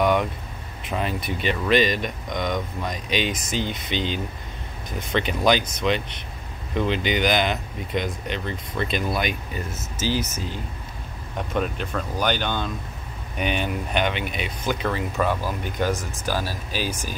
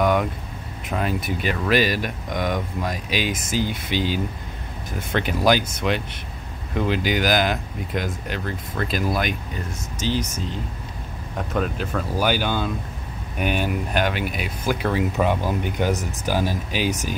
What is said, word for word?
dog trying to get rid of my A C feed to the freaking light switch. Who would do that? Because every freaking light is D C. I put a different light on and having a flickering problem because it's done in A C.